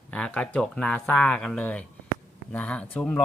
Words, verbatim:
นะกระจกนาซ่ากันเลยนะฮะซุ้ม